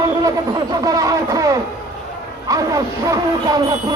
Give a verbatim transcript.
গুলোকে ধ্বংস করা হয়েছে। আমরা সবাইকে আমরা